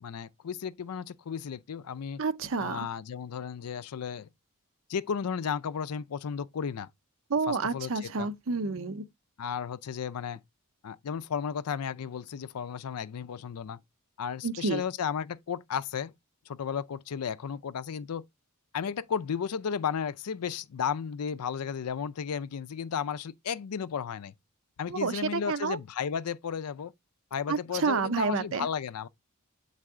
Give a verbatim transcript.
মানে খুবই সিলেক্টিভ মানে হচ্ছে খুবই সিলেক্টিভ। আমি আচ্ছা। আ যেমন ধরেন যে আসলে যেকোনো ধরনের জামাকাপড় আছে আমি পছন্দ করি না। ও ফার্স্ট অফ অল আচ্ছা, হচ্ছে আচ্ছা। এটা। হুম। আর হচ্ছে যে মানে আ যেমন ফরমাল কথা আমি আগেই বলছি যে ফরমাল আসলে আমার একদমই পছন্দ না। আর জি। স্পেশালি হচ্ছে আমার একটা কোট আছে। ছোটবেলায় কোট ছিল, এখনো কোট আছে। কিন্তু আমি একটা কোট দুই বছর ধরে বানায় রাখছি। বেশ দাম দিয়ে ভালো জায়গা দিয়ে Raymond থেকে আমি কিনছি। কিন্তু আমার আসলে এক দিনও পরা হয় নাই। আমি ও কিনছিলাম সেটা মেইনলি কেন? হচ্ছে যে ভাইবা তে পড়ে যাবো। ভাইবা তে পড়ে আচ্ছা যাবো কিন্তু আমার আসলে ভাইবা-তে। ভাল লাগে না।